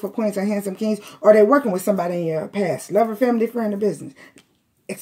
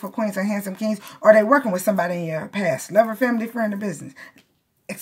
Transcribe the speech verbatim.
for Queens and Handsome Kings, or they working with somebody in your past, lover, family, friend, or business.